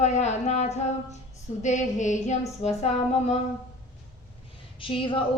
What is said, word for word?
नाथ सुदेहेयं स्वसा मम शिव